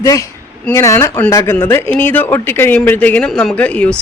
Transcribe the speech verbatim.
ദേ ഇങ്ങനെയാണ് ഉണ്ടാക്കുന്നത്. ഇനി ഇത് ഒട്ടിക്കഴിയുമ്പോഴത്തേക്കിനും നമുക്ക് യൂസ്